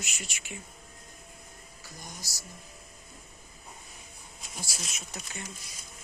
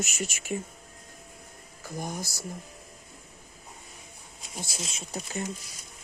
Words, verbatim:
Трошечки. Класно. А це що таке?